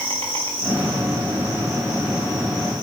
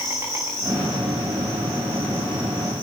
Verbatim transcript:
(no speech)